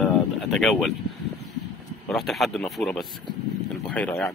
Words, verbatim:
اتجول. رحت لحد النافوره بس البحيره يعني.